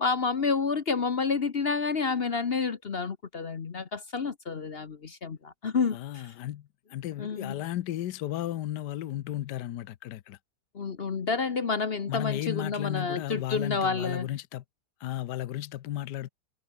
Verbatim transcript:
మా మమ్మీ ఊరికే మమ్మల్ని తిట్టినా గాని ఆమె నన్నే తిడుతుందనుకుంటదండి. నాకస్సలు నచ్చదది ఆమె విషయంల. ఆ! అన్ అంటే హ్మ్. అలాంటి స్వభావం ఉన్నవాళ్ళు ఉంటూ ఉంటారనమాట అక్కడక్కడ. ఉం ఉంటారండి. మనం ఎంత మనం ఏం మంచిగున్నా మన మాట్లాడినా కూడా చుట్టూ ఉన్న వాళ్ళంట వాళ్ళ వాళ్ళ గురించి తప్ ఆ! వాళ్ళ గురించి తప్పు మాట్లాడుతూ